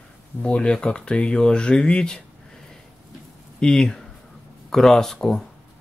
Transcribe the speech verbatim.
более как-то ее оживить и краску